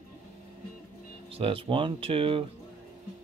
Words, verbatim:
So that's one, two,